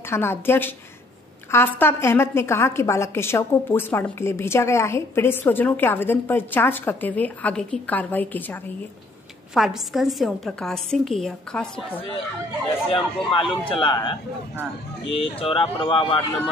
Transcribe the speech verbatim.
थाना अध्यक्ष आफ्ताब अहमद ने कहा कि बालक के शव को पोस्टमार्टम के लिए भेजा गया है। पीड़ित स्वजनों के आवेदन पर जांच करते हुए आगे की कार्रवाई की जा रही है। फारबिसगंज से ओम प्रकाश सिंह की यह खास रिपोर्ट। जैसे हमको मालूम चला है, ये चौरा प्रवाह वार्ड नंबर